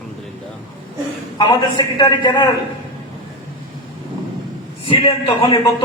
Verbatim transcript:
আমাদের secretary general ছিলেন তখন